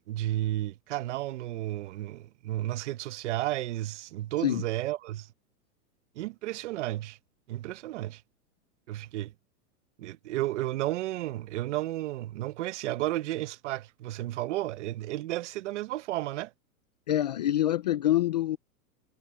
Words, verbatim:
de canal no no no nas redes sociais, em todas Sim. elas. Impressionante, impressionante, eu fiquei. E eu eu não eu não não conhecia. Agora o Genspark que você me falou, ele ele deve ser da mesma forma, né? É, ele vai pegando